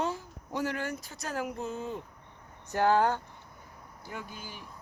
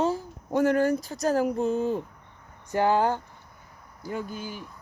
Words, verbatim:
오늘은 초짜농부. 자, 여기